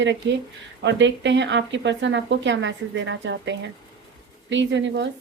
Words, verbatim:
रखिए और देखते हैं आपकी पर्सन आपको क्या मैसेज देना चाहते हैं। Please universe